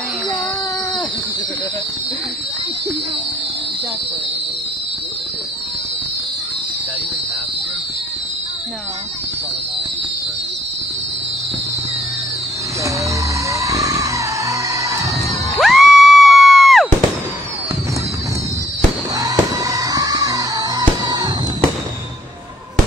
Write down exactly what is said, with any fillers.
Exactly. Is that even half of them? No. Probably not.